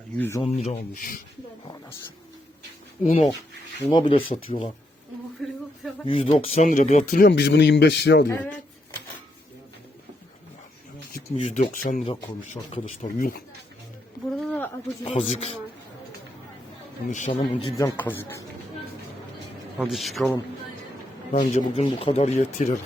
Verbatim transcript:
yüz on lira olmuş. Anasını. Uno. Uno bile satıyorlar. yüz doksan lira. Hatırlıyor musun? Biz bunu yirmi beş lira alıyorduk. Evet. yüz doksan lira koymuş arkadaşlar. Yuh. Burada da abucuk kazık. Konuşalım cidden kazık. Hadi çıkalım. Bence bugün bu kadar yeter.